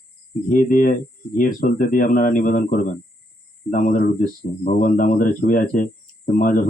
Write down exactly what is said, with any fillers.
ঘি দিয়ে ঘিয়ের সলতে দিয়ে আপনারা নিবেদন করবেন দামোদরের উদ্দেশ্যে। ভগবান দামোদরের ছবি আছে, মা